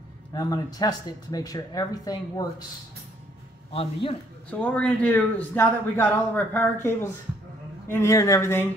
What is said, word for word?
And I'm going to test it to make sure everything works on the unit. So what we're going to do is, now that we got all of our power cables in here and everything,